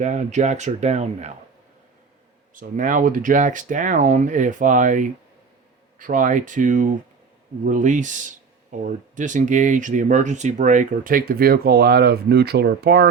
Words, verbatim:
uh, jacks are down now. So now with the jacks down, if I try to release or disengage the emergency brake or take the vehicle out of neutral or park,